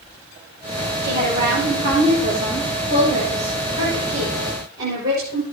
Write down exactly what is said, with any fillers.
She had a round compounded bosom, full lips, perfect teeth, and a rich